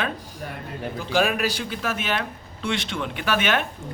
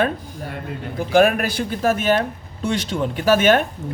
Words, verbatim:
तो current ratio कितना दिया है, टू इज टू वन, कितना दिया है